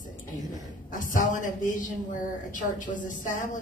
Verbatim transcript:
I saw in a vision where a church was established.